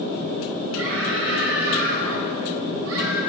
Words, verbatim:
(no speech)